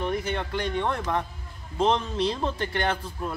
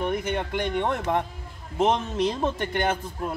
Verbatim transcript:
Lo dije yo a Clevin hoy, va. Vos mismo te creas tus problemas.